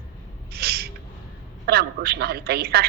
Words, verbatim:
रामकृष्ण हरी ताई.